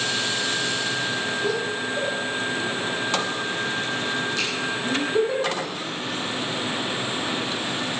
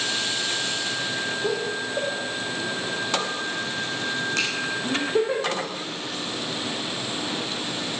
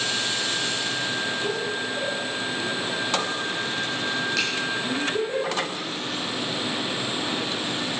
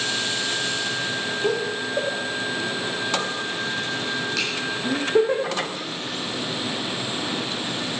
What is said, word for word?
(no speech)